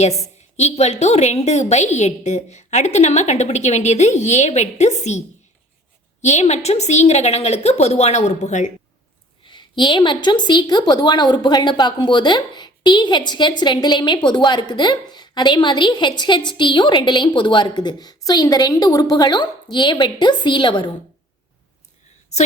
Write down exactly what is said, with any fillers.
S equal to ரெண்டு by எட்டு. அடுத்து நம்ம கண்டுபிடிக்க வேண்டியது ஏ வெட்டு சி. ஏ மற்றும் சிங்கிற கணங்களுக்கு பொதுவான உறுப்புகள். ஏ மற்றும் சிக்கு பொதுவான உறுப்புகள்னு பார்க்கும்போது டிஹெச்ஹெச் ரெண்டுலேயுமே பொதுவாக இருக்குது. அதே மாதிரி ஹெச்ஹெச்டியும் ரெண்டுலேயும் பொதுவாக இருக்குது. ஸோ இந்த ரெண்டு உறுப்புகளும் ஏ வெட்டு சியில் வரும்.